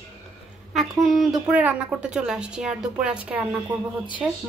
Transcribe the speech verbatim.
এখন দুপুরে রান্না করতে চলে আসছি আর দুপুরে আজকে রান্না করব হচ্ছে